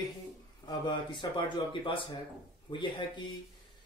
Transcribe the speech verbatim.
अब तीसरा पार्ट जो आपके पास है वो ये है कि